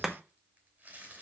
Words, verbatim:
(no speech)